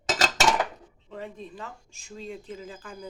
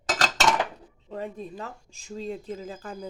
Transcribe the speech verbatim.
وعندي هنا شويه ديال اللقامه